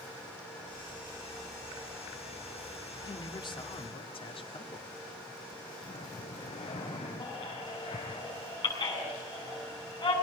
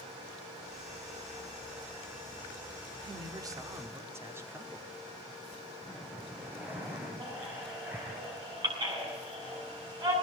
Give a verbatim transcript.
I never saw a more attached couple.